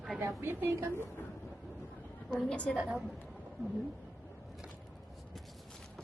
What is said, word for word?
Ada apa ya tadi kamu? Oh, minyak saya tak tahu. Mm-hmm.